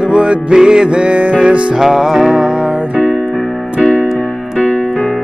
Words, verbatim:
It would be this hard.